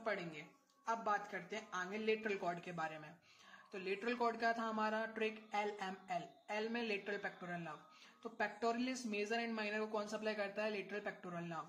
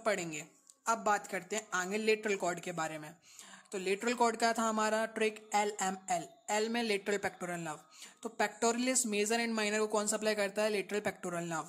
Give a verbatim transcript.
पढ़ेंगे। अब बात करते हैं आगे लेटरल कॉर्ड के बारे में। तो लेटरल कॉर्ड का था हमारा trick L M L, L में लेटरल पेक्टोरल नर्व। तो पेक्टोरलिस मेजर एंड माइनर को कौन सा अप्लाई करता है? Lateral pectoral nerve.